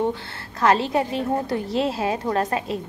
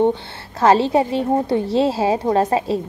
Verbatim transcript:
खाली कर रही हूँ। तो ये है थोड़ा सा एक